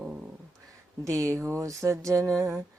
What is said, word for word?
ਦੇਹੋ ਸੱਜਣ